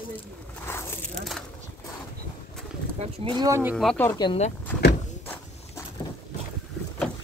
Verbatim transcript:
Kaç milyonluk motor kendi.